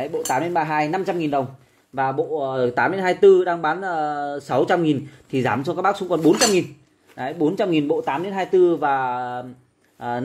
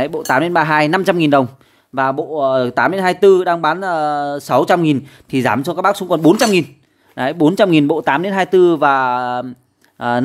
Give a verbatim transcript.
Đấy, bộ tám đến ba mươi hai năm trăm nghìn đồng. Và bộ tám đến hai mươi tư đang bán uh, sáu trăm nghìn thì giảm cho các bác xuống còn bốn trăm nghìn. Đấy, bốn trăm nghìn bộ tám đến hai mươi tư và uh,